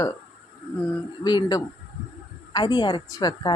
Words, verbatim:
വീണ്ടും അരി അരച്ച് വെക്കാൻ